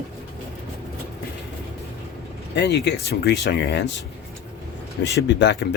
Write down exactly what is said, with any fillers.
And you get some grease on your hands. We should be back in